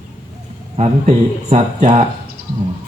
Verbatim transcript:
ขันติสัจจะ